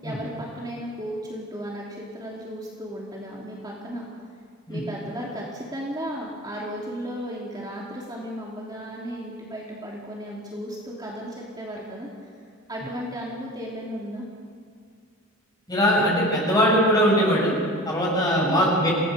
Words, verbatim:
ఎవరి పక్కనైనా కూర్చుంటూ, ఆ నక్షత్రాలు చూస్తూ ఉండగా మీ పక్కన మీ హ్మ్. పెద్దవారు ఖచ్చితంగా ఆ రోజుల్లో ఇంక రాత్రి సమయం అవ్వగానే ఇంటి బయట పడుకొని అవి చూస్తూ కథలు చెప్పేవారు కదా! హ్మ్. అటువంటి అనుభూతి ఏమైనా ఉందా? ఇలా అంటే పెద్దవాళ్ళు కూడా ఉండేవాళ్ళు. తర్వాత మాకు బె